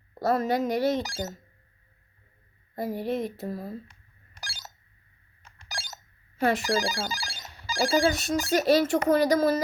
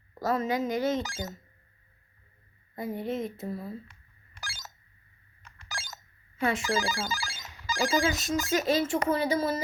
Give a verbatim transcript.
Lan ben nereye gittim? Ben nereye gittim lan? Ha şöyle tamam. Evet arkadaşlar şimdi size en çok oynadığım oyunları